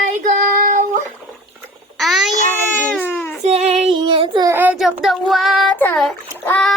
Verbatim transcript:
I go. I am saying it's the edge of the water.